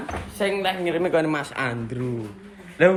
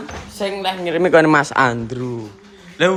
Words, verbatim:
Saya ngirim ke Mas Andrew.